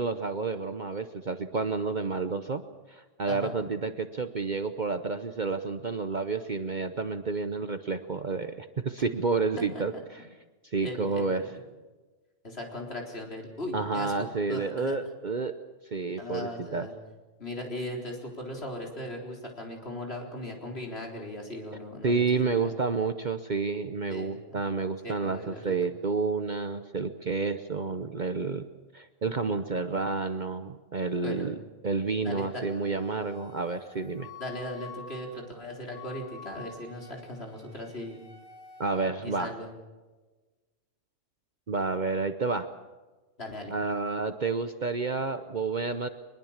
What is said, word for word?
los hago de broma a veces, así cuando ando de maldoso, agarro Ajá. tantita ketchup y llego por atrás y se la unto en los labios y inmediatamente viene el reflejo de, sí, pobrecitas, sí, El, ¿cómo ves? el- esa contracción del, uy, qué Ajá, sí, asco. de, "Ugh, ugh", sí, Ah, pobrecitas. ya. Mira, y entonces tú por los sabores te debe gustar también como la comida con vinagre y así, o no, no le Sí, echas me gusta vinagre. mucho, sí, me Sí, gusta, me sí, gustan las es rico. aceitunas, el queso, el, el jamón serrano, Bueno, el, el vino dale, así da- muy amargo. A ver, sí, dime. dale, dale, tú que de pronto voy a hacer algo ahorita, a ver si nos alcanzamos otras y, A ver, y va, salgo. va, a ver, ahí te va. Dale, dale. Ah, ¿te gustaría, o